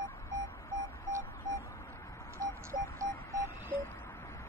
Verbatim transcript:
(no speech)